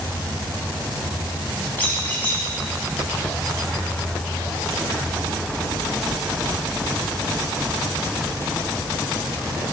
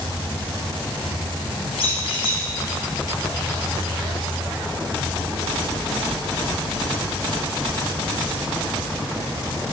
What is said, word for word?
(no speech)